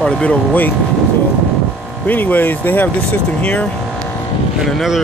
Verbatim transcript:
Probably a bit overweight. So, but anyways, they have this system here and another